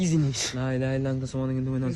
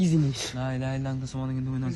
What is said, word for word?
Easy. La ilaha illa anta subhanaka inni kuntu